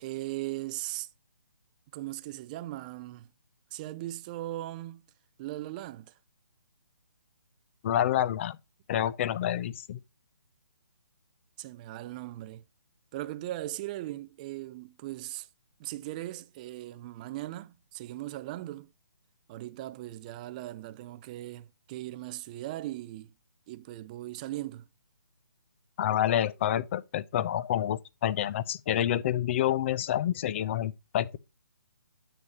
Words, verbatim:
Es, ¿cómo es que se llama? ¿Si has visto La La Land? La La la, creo que no la he visto. Se me va el nombre. Pero ¿qué te iba a decir, Edwin? Eh, pues si quieres, eh, mañana seguimos hablando. Ahorita pues ya la verdad tengo que, que irme a estudiar y, y pues voy saliendo. Ah, vale, a ver, perfecto, no, con gusto mañana. Si quieres, yo te envío un mensaje y seguimos en contacto.